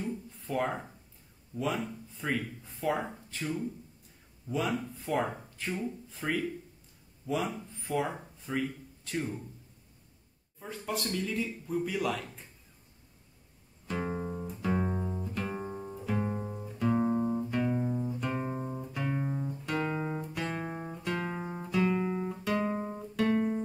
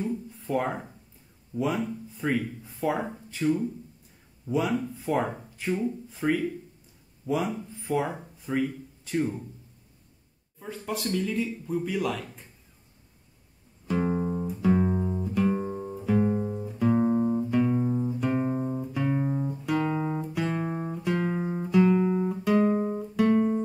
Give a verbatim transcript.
four, one, three, four, two, one, four, two, three, one, four, three, two. First possibility will be like